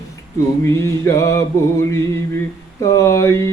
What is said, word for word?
তুমি যা বলিবে তাই